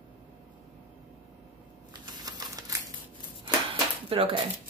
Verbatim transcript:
But okay.